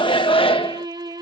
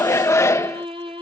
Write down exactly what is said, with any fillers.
(no speech)